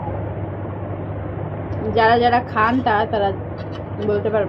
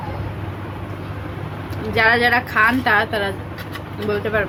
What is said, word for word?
যারা যারা খান তারা তারা বলতে পারবে।